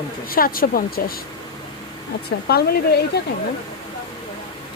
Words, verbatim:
সাতশো পঞ্চাশ। আচ্ছা পালমোলিভের এইটা কেমন?